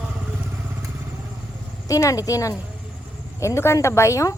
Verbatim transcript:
తినండి తినండి. ఎందుకంత భయం?